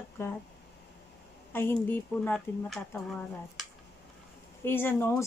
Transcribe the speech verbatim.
God ay hindi po natin matatawaran. He is an awesome